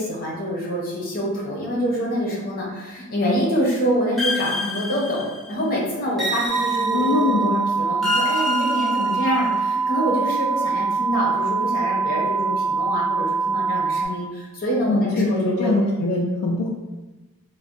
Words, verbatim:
喜欢就是说去修图，因为就是说那个时候呢，原因就是说我那时候长了很多痘痘，然后每次呢我发出去之后就又多人评论，就说哎呀你这个脸怎么这样了？可能我就是不想让听到，就是不想让别人就是说评论啊，或者说听到这样的声音，所以呢我那个时候就会。嗯，这个这样的评论很不